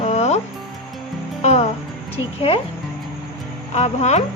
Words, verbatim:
अ अ। ठीक है, अब हम